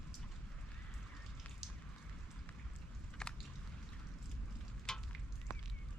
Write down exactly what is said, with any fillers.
(no speech)